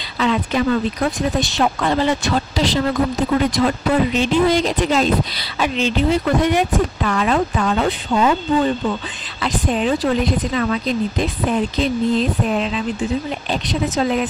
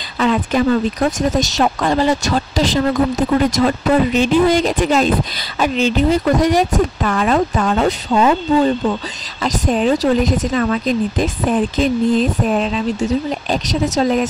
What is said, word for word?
আর আজকে আমার week of ছিল, তাই সকালবেলা ছটার সময় ঘুম থেকে উঠে ঝটপট রেডি হয়ে গেছে গাইস। আর রেডি হয়ে কোথায় যাচ্ছি দাঁড়াও দাঁড়াও সব বলবো। আর স্যারও চলে এসেছে না আমাকে নিতে, স্যারকে নিয়ে স্যার আর আমি দুজন মিলে একসাথে চলে গেছে